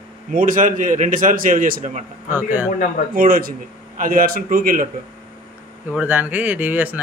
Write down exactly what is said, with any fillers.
మూడు సార్లు రెండు సార్లు సేవ్ చేసాడు అనమాట, మూడు వచ్చింది. అది వెర్షన్ టూకి వెళ్ళట్టు. ఇప్పుడు దానికి డీవీఎస్